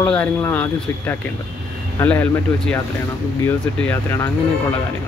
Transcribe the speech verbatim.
ഉള്ള കാര്യങ്ങളാണ് ആദ്യം സ്ട്രിക്റ്റ് ആക്കേണ്ടത്. നല്ല ഹെൽമെറ്റ് വെച്ച് യാത്ര ചെയ്യണം, ഗിയേഴ്സ് ഇട്ട് യാത്ര ചെയ്യണം, അങ്ങനെയൊക്കെയുള്ള കാര്യങ്ങൾ.